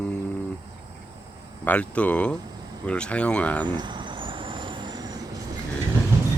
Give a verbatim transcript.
음, 말뚝을 사용한